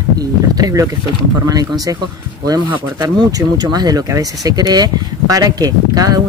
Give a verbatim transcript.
y los tres bloques que hoy conforman el Consejo podemos aportar mucho y mucho más de lo que a veces se cree para que cada uno